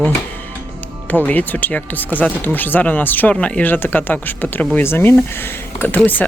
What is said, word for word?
полицю, чи як то сказати, тому що зараз у нас чорна і вже така також потребує заміни. Катруся